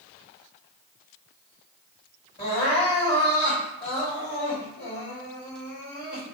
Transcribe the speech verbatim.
(no speech)